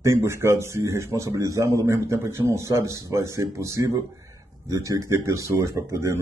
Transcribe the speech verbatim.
tem buscado se responsabilizar, mas ao mesmo tempo a gente não sabe se vai ser possível. Eu tive que ter pessoas para poder